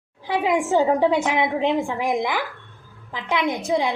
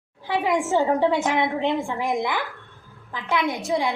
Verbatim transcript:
Hi friends, welcome to my channel. Today I am சமையல்ல பட்டாணி வச்சு ஒரு